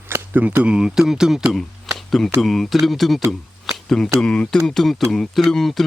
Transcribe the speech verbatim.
Tum tum tum tum tum tum tum tum tum tum tum tum tum tum tum tum.